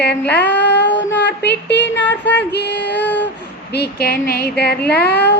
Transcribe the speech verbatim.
can love nor pity nor forgive. We can neither love